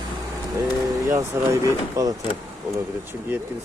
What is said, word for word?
Ee, yan sanayi bir balata olabilir. Çünkü yetkili